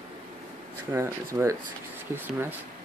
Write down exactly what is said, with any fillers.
Excuse the mess.